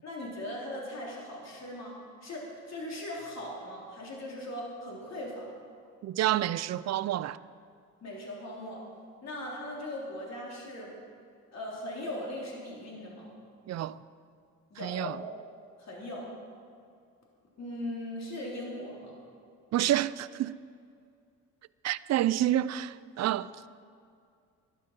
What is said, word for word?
那你觉得它的菜是好吃吗？是就是是好吗？还是就是说很匮乏？比较美食荒漠吧。美食荒漠。那它的这个国家是呃很有历史底蕴的吗？有，很有。有，很有。嗯，是英国吗？不是，在你心中，嗯，